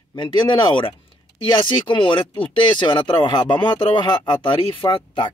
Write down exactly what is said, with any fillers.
¿Me entienden ahora? Y así es como ustedes se van a trabajar. Vamos a trabajar a tarifa T A C.